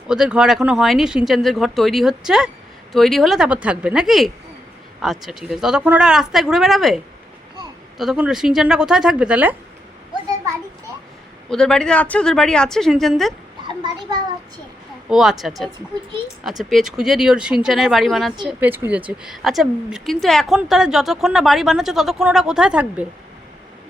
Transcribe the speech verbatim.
ওদের ঘর এখনও হয়নি, শিনচানদের ঘর তৈরি হচ্ছে, তৈরি হলে তারপর থাকবে নাকি? আচ্ছা ঠিক আছে। ততক্ষণ ওরা রাস্তায় ঘুরে বেড়াবে? ততক্ষণ শিনচানরা কোথায় থাকবে তাহলে? ওদের বাড়িতে আছে? ওদের বাড়ি আছে শিনচানদের? ও আচ্ছা আচ্ছা আচ্ছা আচ্ছা পেজ খুঁজে রিওর শিনচানের বাড়ি বানাচ্ছে, পেজ খুঁজেছে। আচ্ছা কিন্তু এখন তারা যতক্ষণ না বাড়ি বানাচ্ছে ততক্ষণ ওরা কোথায় থাকবে?